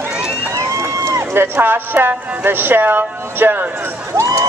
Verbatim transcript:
Natasha Michelle Jones.